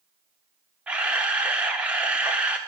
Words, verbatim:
(no speech)